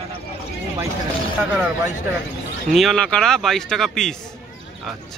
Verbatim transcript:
নিয়ন আকারা বাইশ টাকা পিস। আচ্ছা